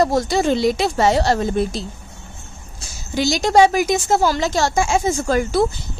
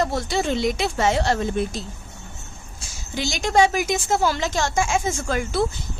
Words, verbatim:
बोलते हो relative bio availability. Relative बायोबिलिटी का फॉर्मूला क्या होता है, एफ इज इक्वल टू